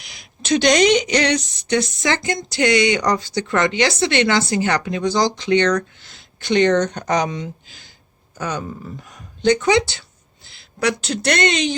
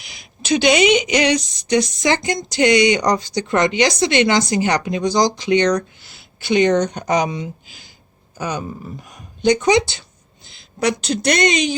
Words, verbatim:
Today is the second day of the crowd. Yesterday nothing happened. It was all clear, clear um, um, liquid. But today